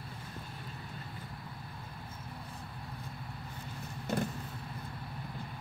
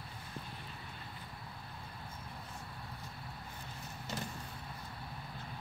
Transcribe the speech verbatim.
(no speech)